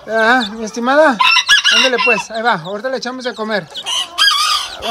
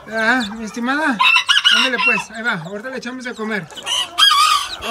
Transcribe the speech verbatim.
Ah, mi estimada, ándale pues, ahí va, ahorita le echamos de comer.